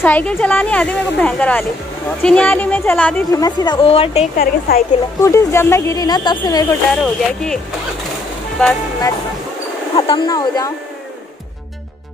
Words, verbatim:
Cycle चलानी आती मेरे को भयंकर वाली, चिन्याली में चलाती थी मैं सीधा ओवरटेक करके साइकिल। स्कूटी जब मैं गिरी ना तब से मेरे को डर हो गया कि बस मैं खत्म ना हो जाऊं।